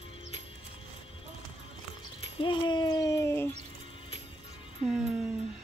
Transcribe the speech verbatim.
Yay! Hmm.